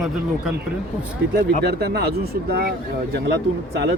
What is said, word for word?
लोकांपर्यंत पोहोचतो. तिथल्या विद्यार्थ्यांना अजून सुद्धा जंगलातून चालत